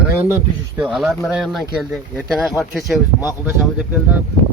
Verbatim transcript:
Rayondan düşüştü. Alarmı rayondan geldi. Erten var teçeviz. Makulda çabuk dep geldi abi.